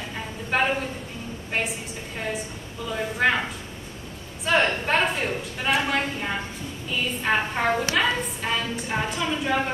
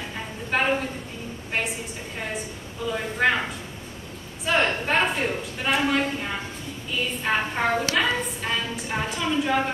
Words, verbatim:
and the battle with the basics occurs below ground. So, the battlefield that I'm working at is at Parawoodlands, and uh, Tom and Drago